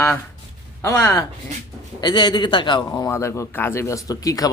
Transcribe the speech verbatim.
আমা এই যে এদিকে তাকাও, আমা দেখো কাজে ব্যস্ত, কি খাবার